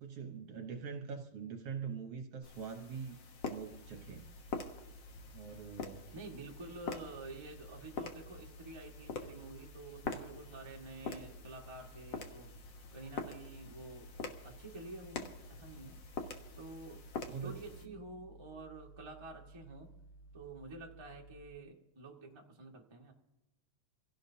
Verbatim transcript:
कुछ डिफरेंट का different movies का स्वाद भी लोग चखें। और नहीं बिल्कुल, ये अभी तो देखो स्त्री आई थी स्त्री मूवी, तो उसमें बिल्कुल सारे नए कलाकार थे, तो कहीं ना कहीं वो अच्छी चली है, वो ऐसा नहीं है। तो स्टोरी अच्छी हो और कलाकार अच्छे हों तो मुझे लगता है कि लोग देखना पसंद करते हैं।